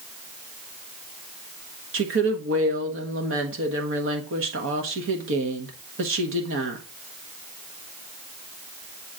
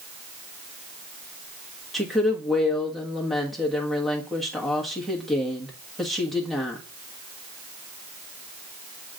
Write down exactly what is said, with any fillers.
She could have wailed and lamented and relinquished all she had gained, but she did not.